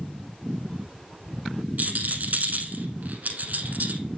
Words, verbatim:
(no speech)